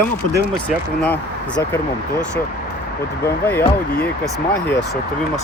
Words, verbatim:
Подивимося, як вона за кермом. Тому що от в бе ем ве і Audi є якась магія, що тобі машина